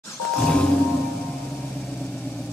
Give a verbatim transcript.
(no speech)